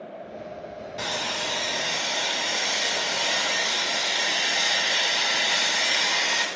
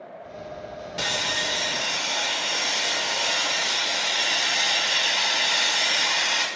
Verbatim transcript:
(no speech)